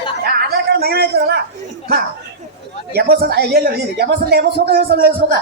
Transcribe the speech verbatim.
Aadhaar card ಮಗನ ಆಯ್ತದಲ್ಲ ಹಾ ಎಪ್ಪತ್ತು ಸಲ ಎಲ್ಲಿ ಎಪ್ಪತ್ತು ಸಲ ಎಪ್ಪತ್ತು ಹೋಗ